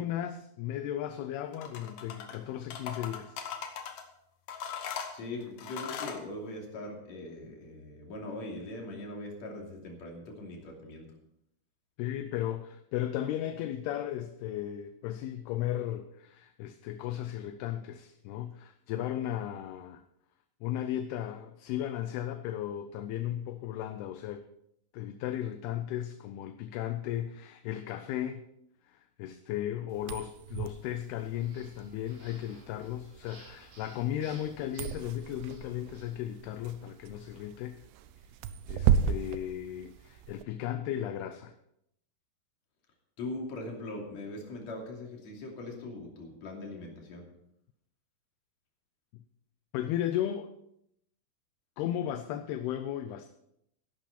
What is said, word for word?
Unas medio vaso de agua durante catorce a quince días. Sí, yo creo que hoy voy a estar, eh, bueno, hoy, el día de mañana voy a estar desde tempranito con mi tratamiento. Sí, pero, pero también hay que evitar, este, pues sí, comer este, cosas irritantes, ¿no? Llevar una, una dieta, sí balanceada, pero también un poco blanda, o sea, evitar irritantes como el picante, el café, este, o los, los tés calientes también, hay que evitarlos, o sea, la comida muy caliente, los líquidos muy calientes hay que evitarlos para que no se irrite, este, el picante y la grasa. Tú, por ejemplo, me habías comentado que haces ejercicio, ¿cuál es tu, tu plan de alimentación? Pues mira, yo como bastante huevo y bastante